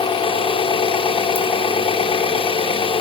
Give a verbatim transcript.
(no speech)